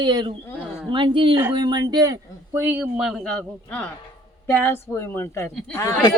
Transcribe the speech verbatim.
మంచి నీళ్ళు పోయమంటే పొయ్యి మన కాకు గ్యాస్ పోయమంటారు.